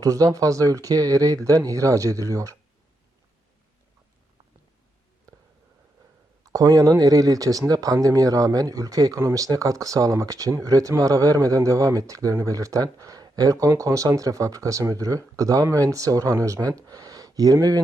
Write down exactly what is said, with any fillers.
otuzdan fazla ülkeye Ereğli'den ihraç ediliyor. Konya'nın Ereğli ilçesinde pandemiye rağmen ülke ekonomisine katkı sağlamak için üretime ara vermeden devam ettiklerini belirten Erkon Konsantre Fabrikası Müdürü Gıda Mühendisi Orhan Özmen, yirmi bin